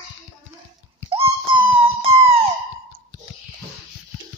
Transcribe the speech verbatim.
(no speech)